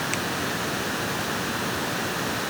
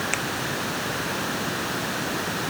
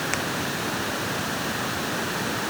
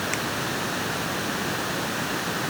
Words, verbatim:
(no speech)